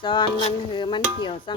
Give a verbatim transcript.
ตอนมันหือมันเขียวซ้